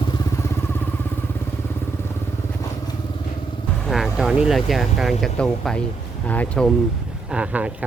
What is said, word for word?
ตอนนี้เราจะกำลังจะตรงไปชมหาด